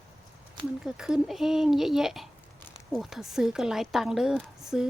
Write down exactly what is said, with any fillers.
มันก็ขึ้นเองเยอะๆโอ้ถ้าซื้อก็หลายตังค์เด้อซื้อ